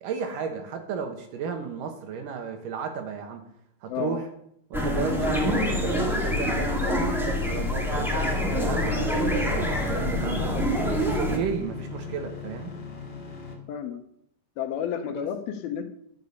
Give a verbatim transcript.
اي حاجه حتى لو بتشتريها من مصر هنا في العتبه يا عم اه. هتروح، واخد بالك يعني. اوكي مفيش مشكله، فاهم. فاهم. طب اقول لك، ما بس جربتش ان انت